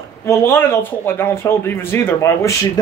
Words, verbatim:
Well, Lana don't talk like Donald Trump either, but I wish she did.